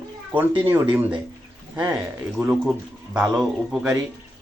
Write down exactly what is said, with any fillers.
Continue ডিম দেয়। হ্যাঁ, এগুলো খুব ভালো উপকারী